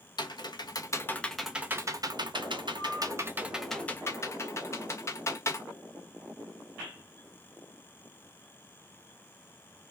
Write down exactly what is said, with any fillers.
(no speech)